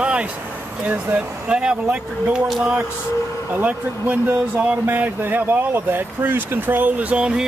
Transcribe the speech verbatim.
Nice is that they have electric door locks, electric windows, automatic. They have all of that. Cruise control is on here.